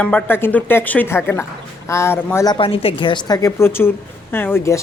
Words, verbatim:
চেম্বারটা কিন্তু টেকসই থাকে না, আর ময়লা পানিতে গ্যাস থাকে প্রচুর। হ্যাঁ, ওই গ্যাস